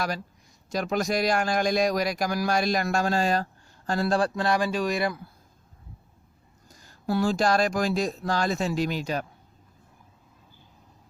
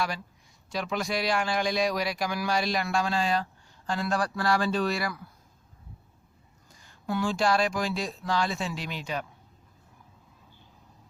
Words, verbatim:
പത്മനാഭൻ. ചെർപ്പുളശ്ശേരി ആനകളിലെ ഉയരക്കമ്മന്മാരിൽ രണ്ടാമനായ അനന്തപത്മനാഭൻ്റെ ഉയരം മുന്നൂറ്റാറ് പോയിൻറ്റ് നാല് സെൻറ്റിമീറ്റർ.